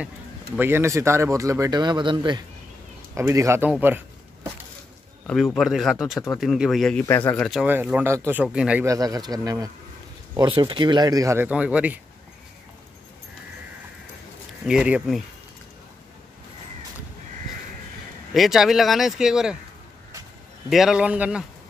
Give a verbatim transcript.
भैया ने सितारे बोतले बैठे हुए हैं बदन पे। अभी दिखाता हूँ ऊपर, अभी ऊपर दिखाता हूँ छतवतीन की भैया की पैसा खर्चा हुआ है। लौंडा तो शौकीन है ही पैसा खर्च करने में। और स्विफ्ट की भी लाइट दिखा देता हूँ एक बारी। ये रही अपनी, ये चाबी लगाना इसकी एक बार, डी आर एल ऑन करना।